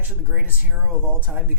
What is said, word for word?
actually the greatest hero of all time because